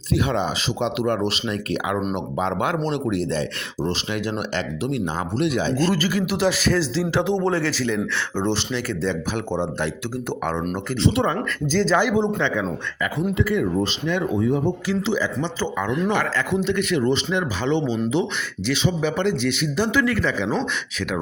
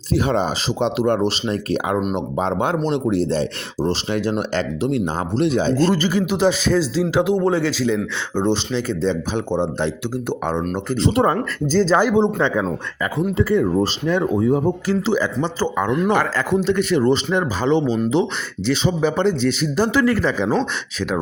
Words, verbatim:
স্ত্রীহারা শোকাতুরা রোশনাইকে আরণ্যক বারবার মনে করিয়ে দেয়। রোশনাই যেন একদমই না ভুলে যায়। গুরুজি কিন্তু তার শেষ দিনটাতেও বলে গেছিলেন রোশনাইকে দেখভাল করার দায়িত্ব কিন্তু আরণ্যকের। সুতরাং যে যাই বলুক না কেন, এখন থেকে রোশনাইয়ের অভিভাবক কিন্তু একমাত্র আরণ্য। আর এখন থেকে সে রোশনাইয়ের ভালো মন্দ যেসব ব্যাপারে যে সিদ্ধান্ত নিক না কেন সেটা